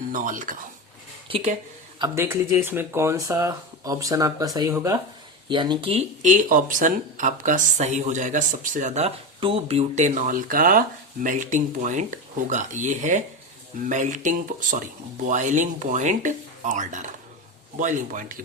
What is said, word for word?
Knoll का। ठीक है, अब देख लीजिए इसमें कौन सा ऑप्शन आपका सही होगा, यानी कि ए ऑप्शन आपका सही हो जाएगा। सबसे ज्यादा टू ब्यूटेनॉल का मेल्टिंग पॉइंट होगा। ये है melting sorry boiling point order, boiling point की